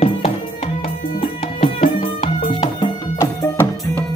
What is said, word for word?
(no speech)